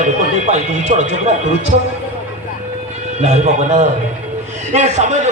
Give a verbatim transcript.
คนที่ไปตรงนี้ช่วยเราจบได้รู้ชอบนายบอกว่าเนอะเอสามารถ